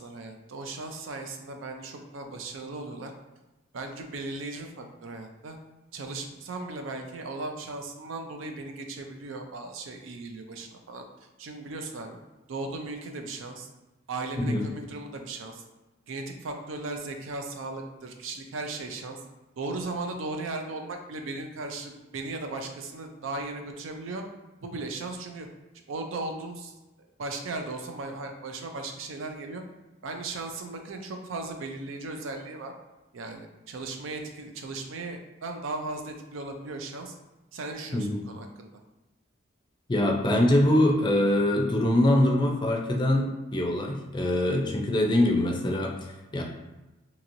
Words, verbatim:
hayatta. O şans sayesinde bence çok daha başarılı oluyorlar. Bence belirleyici bir faktör hayatta. Çalışsam bile belki olan şansından dolayı beni geçebiliyor. Bazı şey iyi geliyor başına falan. Çünkü biliyorsun abi doğduğum ülke de bir şans. Ailemin ekonomik durumu da bir şans. Genetik faktörler, zeka, sağlıktır, kişilik her şey şans. Doğru zamanda doğru yerde olmak bile benim karşı, beni ya da başkasını daha iyi yere götürebiliyor. Bu bile şans çünkü orada olduğumuz başka yerde olsa başıma başka şeyler geliyor. Bence şansın bakın çok fazla belirleyici özelliği var. Yani çalışmaya etkili, çalışmadan daha fazla etkili olabiliyor şans. Sen ne Hı düşünüyorsun bu hı. konu hakkında? Ya bence bu e, durumdan duruma fark eden bir olay. E, çünkü dediğin gibi mesela ya